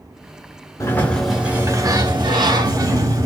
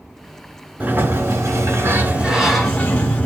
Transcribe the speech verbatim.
(no speech)